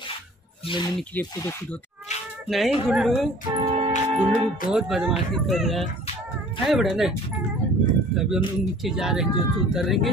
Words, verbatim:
नंदिनी के लिए photo shoot होता नहीं। गुल्लू गुल्लू भी बहुत बदमाशी कर रहा है बड़ा नहीं। तो अभी हम लोग नीचे जा रहे हैं, जो उतरेंगे